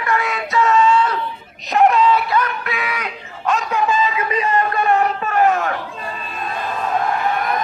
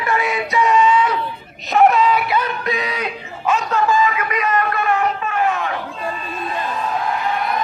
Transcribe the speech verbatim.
সাবেক এমপি অধ্যাপক মিয়া গোলাম পরাণ